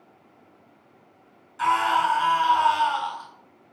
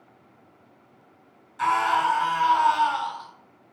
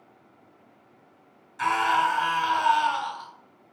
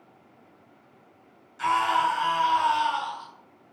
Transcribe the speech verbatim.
Ah!